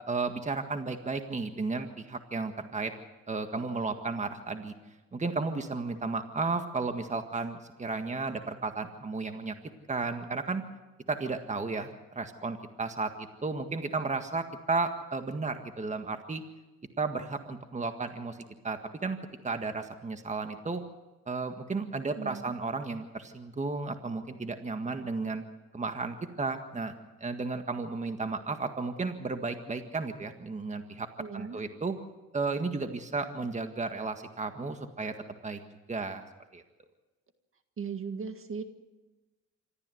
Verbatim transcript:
eee, bicarakan baik-baik nih dengan pihak yang terkait, eee, kamu meluapkan marah tadi. Mungkin kamu bisa meminta maaf kalau misalkan sekiranya ada perkataan kamu yang menyakitkan, karena kan kita tidak tahu ya respon kita saat itu, mungkin kita merasa kita, eee, benar gitu dalam arti kita berhak untuk meluapkan emosi kita. Tapi kan ketika ada rasa penyesalan itu, eee, mungkin ada perasaan orang yang tersinggung atau mungkin tidak nyaman dengan kemarahan kita. Nah, eee, dengan kamu meminta maaf atau mungkin berbaik-baikan gitu ya dengan pihak tertentu Iya. itu, eee, ini juga bisa menjaga relasi kamu supaya tetap baik juga, seperti itu. Iya juga sih.